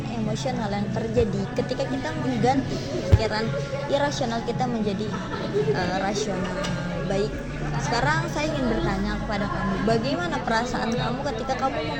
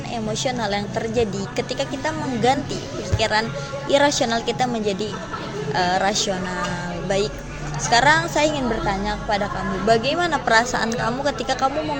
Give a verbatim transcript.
emosional yang terjadi ketika kita mengganti pikiran irasional kita menjadi uh, rasional. Baik, sekarang saya ingin bertanya kepada kamu, bagaimana perasaan kamu ketika kamu